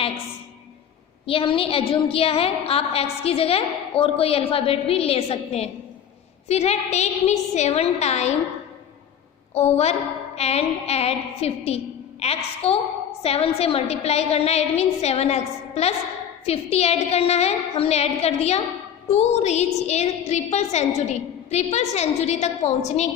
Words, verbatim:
X, ये हमने assume किया है। आप एक्स की जगह और कोई अल्फ़ाबेट भी ले सकते हैं। फिर है take me seven time over and add fifty. X को सेवन से मल्टीप्लाई करना है, it mean seven x plus fifty add करना है, हमने ऐड कर दिया। To reach a triple century, triple century तक पहुंचने